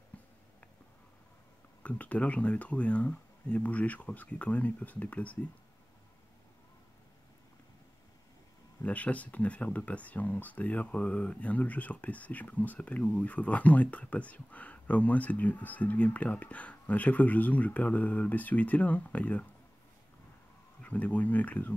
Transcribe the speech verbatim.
Comme tout à l'heure, j'en avais trouvé un. Il a bougé, je crois, parce que quand même, ils peuvent se déplacer. La chasse, c'est une affaire de patience. D'ailleurs, euh, il y a un autre jeu sur P C, je sais plus comment ça s'appelle, où il faut vraiment être très patient. Là, au moins, c'est du, c'est du gameplay rapide. À chaque fois que je zoome, je perds le, le bestiau. Il était là, hein, ah, il est là. Je me débrouille mieux avec le zoom.